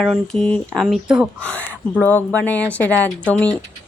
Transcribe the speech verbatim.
কারণ কি আমি তো ব্লগ বানাই সেটা একদমই